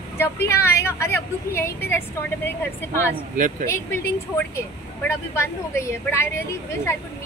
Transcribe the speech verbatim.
जब भी यहाँ आएगा, अरे अब्दू की यहीं पे रेस्टोरेंट है मेरे घर से पास, एक बिल्डिंग छोड़ के, बट अभी बंद हो गई है, but I really wish I could